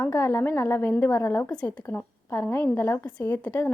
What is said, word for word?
மாங்காய் எல்லாமே நல்லா வெந்து வர அளவுக்கு சேர்த்துக்கணும். பாருங்கள், இந்த அளவுக்கு சேர்த்துட்டு